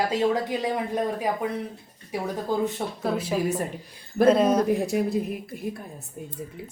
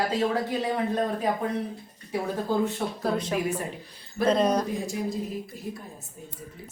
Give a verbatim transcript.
आता एवढं केलंय म्हटल्यावरती आपण तेवढं तर करू शकतो देवीसाठी. बरं ह्याच्याऐवजी हे हे काय असतं एक्झॅक्टली?